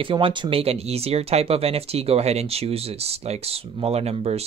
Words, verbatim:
If you want to make an easier type of N F T, go ahead and choose like smaller numbers